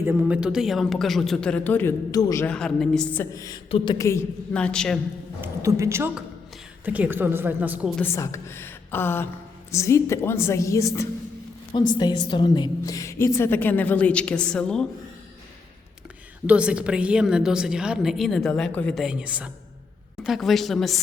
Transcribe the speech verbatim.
Йдемо ми туди, я вам покажу цю територію, дуже гарне місце. Тут такий, наче тупічок, такий, як то називають нас кул-де-сак. А звідти он заїзд, он з тієї сторони. І це таке невеличке село, досить приємне, досить гарне і недалеко від Еніса. Так вийшли ми з